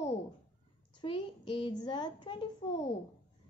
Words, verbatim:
three eights are twenty-four.